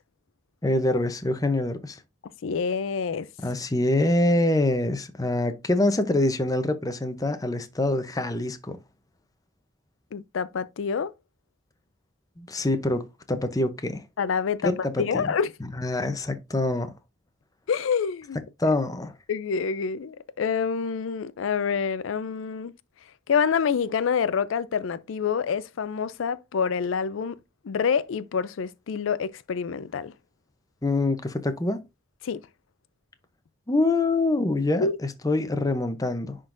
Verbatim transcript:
Eh, Derbez, Eugenio Derbez. Así es. Así es. Ah, ¿qué danza tradicional representa al estado de Jalisco? Tapatío, Sí, pero ¿tapatío qué? árabe ¿Qué tapatío. tapatío? Ah, exacto. Exacto. Ok, ok. Em, a ver, em, ¿qué banda mexicana de rock alternativo es famosa por el álbum Re y por su estilo experimental? Mm, ¿Café Tacuba? Sí. Uh, ya estoy remontando.